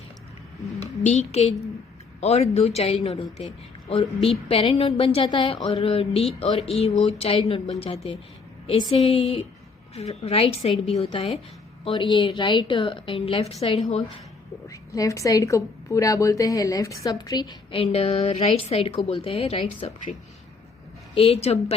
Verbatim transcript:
B के और दो चाइल्ड नोड होते हैं, और बी पेरेंट नोड बन जाता है और डी और ई वो चाइल्ड नोड बन जाते हैं। ऐसे ही राइट साइड भी होता है, और ये राइट एंड लेफ्ट साइड हो, लेफ्ट साइड को पूरा बोलते हैं left sub tree and right side को बोलते हैं राइट सब ट्री। ए जब